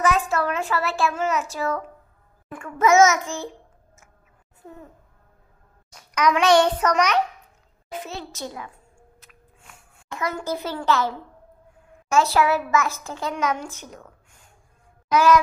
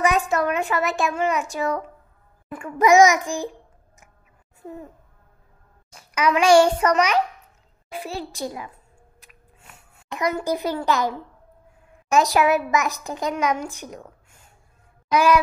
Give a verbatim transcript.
Guys তোমরা সবাই কেমন আছো? খুব ভালো আছি। আমরা এই সময় ফিরছিলাম, এখন টিফিন টাইম, তাই সবাই বাস থেকে নামছিল।